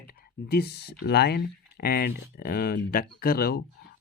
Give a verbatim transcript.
this line and uh, the curve